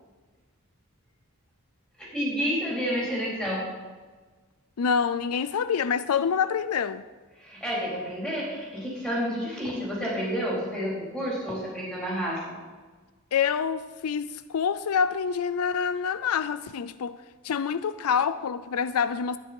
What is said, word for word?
Ninguém sabia mexer no Excel. Não, ninguém sabia, mas todo mundo aprendeu. É, tem que aprender. E que Excel é muito difícil. Você aprendeu? Você fez algum curso ou você aprendeu na raça? Eu fiz curso e aprendi na, na marra, assim, tipo, tinha muito cálculo que precisava de umas